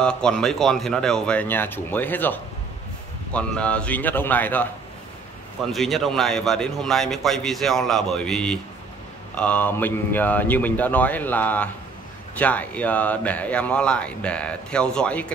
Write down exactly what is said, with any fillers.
Còn mấy con thì nó đều về nhà chủ mới hết rồi. Còn uh, duy nhất ông này thôi. Còn duy nhất ông này, và đến hôm nay mới quay video là bởi vì uh, mình uh, như mình đã nói là trại uh, để em nó lại để theo dõi cái